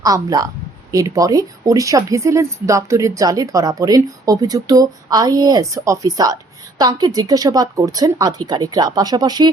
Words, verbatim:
আমলা। এরপরে ওড়িশা ভিজিলেন্স দপ্তরের জালে ধরা পড়েন অভিযুক্ত আইএএস অফিসার। তাঁকে জিজ্ঞাসাবাদ করছেন আধিকারিকরা। পাশাপাশি